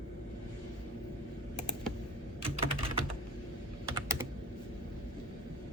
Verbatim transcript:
(no speech)